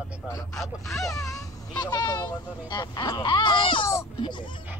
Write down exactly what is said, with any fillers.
Kami parang, tapos dito. Hindi ako ikaw ang ano rito.